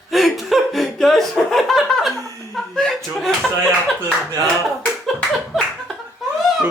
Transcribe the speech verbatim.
Gel şuraya. Çok güzel yaptın ya.